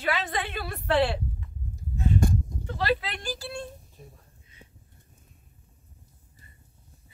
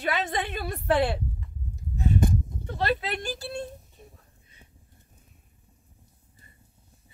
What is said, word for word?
شو عم زين شو مسترد تبغى يفنيكني